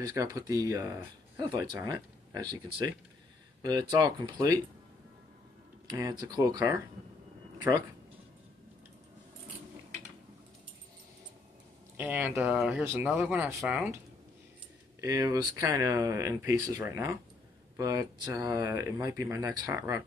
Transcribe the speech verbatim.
Just got to put the uh, headlights on it, as you can see. But it's all complete. And it's a cool car, truck. And uh, here's another one I found. It was kind of in pieces right now, but uh, it might be my next hot rod